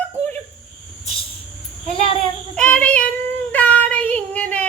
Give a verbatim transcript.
എന്താണ് ഇങ്ങനെ?